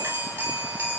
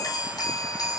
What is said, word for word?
(no speech)